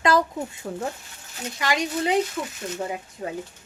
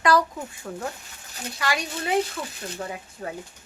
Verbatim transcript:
তাও খুব সুন্দর, মানে শাড়িগুলোই খুব সুন্দর অ্যাকচুয়ালি।